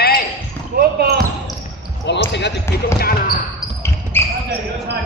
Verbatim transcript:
嗰個我諗成日直企中間啊！